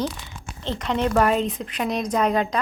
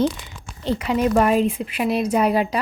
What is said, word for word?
এখানে বাড়ির রিসেপশনের জায়গাটা।